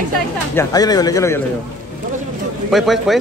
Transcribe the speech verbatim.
Ya, ahí yo le digo, yo le digo, yo le digo. Pues, pues, pues.